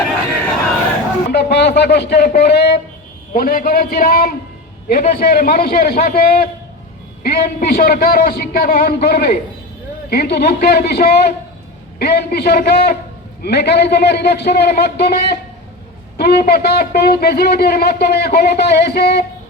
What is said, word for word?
আমরা পাঁচ আগস্টের পরে মনে করেছিলাম এদেশের মানুষের সাথে বিএনপি সরকারও শিক্ষা গ্রহণ করবে, কিন্তু দুঃখের বিষয় বিএনপি সরকার মেকানিজমের ইলেকশনের মাধ্যমে টু পাতা টু মেজরিটির মাধ্যমে ক্ষমতায় এসে